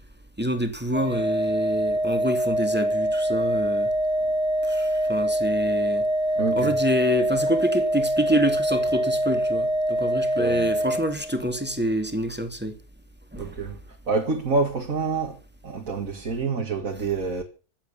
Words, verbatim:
ils ont des pouvoirs et en gros ils font des abus, tout ça. Euh... Enfin, c'est. Okay. En fait, j'ai. Enfin, c'est compliqué de t'expliquer le truc sans trop te spoil, tu vois. Donc en vrai, je peux. Franchement, je te conseille, c'est, c'est une excellente série. Ok. Bah écoute, moi, franchement, en termes de série, moi j'ai regardé. Euh...